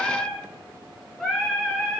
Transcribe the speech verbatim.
(no speech)